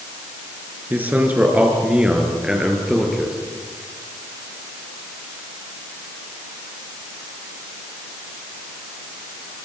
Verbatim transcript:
His sons were Alcmaeon and Amphilochus.